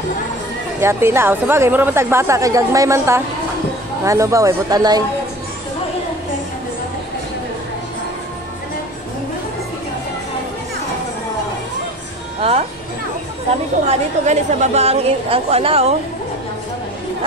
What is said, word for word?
Yati na. O, sabagay, mura matag bata kay gagmay man ta. Ano ba, way butanay. Ha? Sabi ko nga dito, gali sa baba ang, ang kuana, oh.